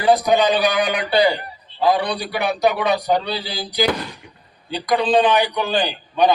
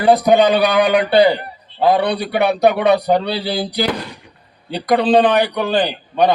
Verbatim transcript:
ఇళ్ల స్థలాలు కావాలంటే ఆ రోజు ఇక్కడ అంతా కూడా సర్వే చేయించి ఇక్కడున్న నాయకుల్ని మన